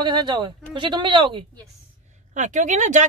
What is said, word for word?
के साथ जाओगे? खुशी तुम भी जाओगी? यस। हाँ, क्योंकि ना जा